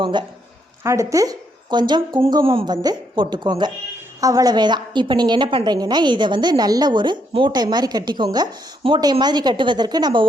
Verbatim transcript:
அடுத்து கொஞ்சம் குங்குமம் வந்து போட்டுக்கோங்க. அவ்வளவே தான். இப்போ நீங்கள் என்ன பண்ணுறீங்கன்னா இதை வந்து நல்ல ஒரு மூட்டை மாதிரி கட்டிக்கோங்க. மூட்டை மாதிரி கட்டுவதற்கு நம்ம